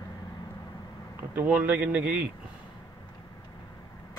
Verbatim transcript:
Let the one-legged nigga eat.